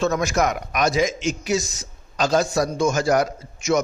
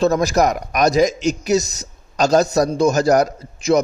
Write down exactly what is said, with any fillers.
तो नमस्कार, आज है इक्कीस अगस्त सन दो हज़ार चौबीस।